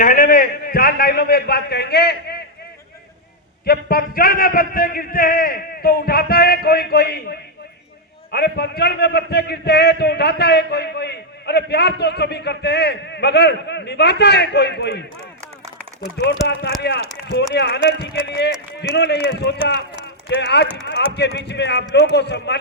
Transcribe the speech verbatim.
कहने में चार लाइनों में एक बात कहेंगे कि पतझड़ में पत्ते गिरते हैं तो उठाता है कोई कोई, अरे पतझड़ में पत्ते गिरते हैं तो उठाता है कोई कोई, अरे प्यार तो सभी करते हैं मगर निभाता है कोई कोई। तो जोरदार तालियां सोनिया आनंद जी के लिए जिन्होंने ये सोचा कि आज आपके बीच में आप लोगों को सम्मान